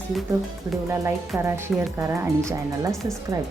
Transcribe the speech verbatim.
तर व्हिडिओला लाईक करा, शेअर करा आणि चॅनलला सबस्क्राईब